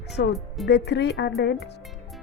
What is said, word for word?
So the three added